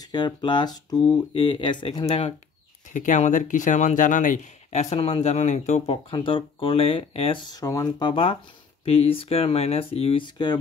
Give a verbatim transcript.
Square plus two A S এখান থেকে আমাদের কিসের মান জানা নেই, এস এর মান জানা নেই। তো পক্ষান্তর করলে এস সমান পাবা V square minus you square